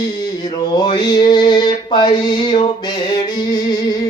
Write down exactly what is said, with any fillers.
રોયે પાયો બેડી